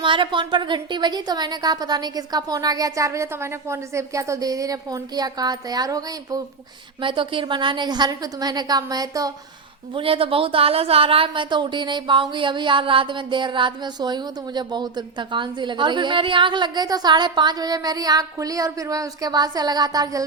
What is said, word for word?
हमारे फोन पर घंटी बजी तो मैंने कहा पता नहीं किसका फोन आ गया चार बजे, तो मैंने फोन रिसीव किया तो दीदी ने फोन किया, कहा तैयार हो गई, मैं तो खीर बनाने जा रही हूँ। तो मैंने कहा मैं तो मुझे तो बहुत आलस आ रहा है, मैं तो उठ ही नहीं पाऊंगी अभी यार, रात में देर रात में सोई हूँ तो मुझे बहुत थकान सी लग रही है। और फिर मेरी आंख लग गई तो साढ़े पाँच बजे मेरी आंख खुली और फिर मैं उसके बाद से लगातार जल्दी